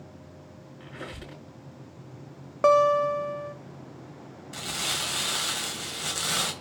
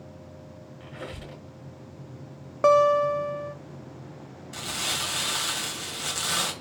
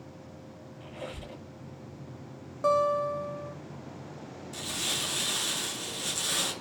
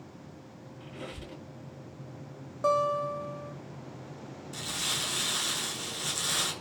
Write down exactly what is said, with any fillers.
(no speech)